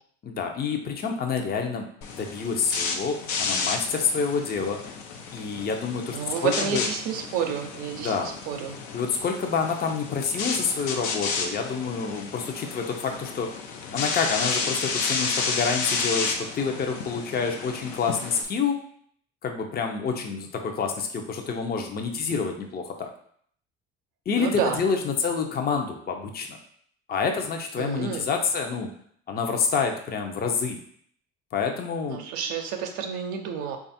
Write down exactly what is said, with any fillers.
Да, и причем она реально добилась своего, она мастер своего дела. И я думаю, то, что Ну, в этом сколько я бы здесь не спорю, я здесь не Да. спорю. И вот сколько бы она там ни просила за свою работу, я думаю, просто учитывая тот факт, то что она как, она же просто эту ценность по гарантии делает, что ты, во-первых, получаешь очень классный скилл, как бы прям очень такой классный скилл, потому что ты его можешь монетизировать неплохо так. Или Ну ты это да. делаешь на целую команду обычно. А это значит, твоя Мгм. монетизация, ну, она врастает прям в разы. Ну, Поэтому слушай, я с этой стороны не думала.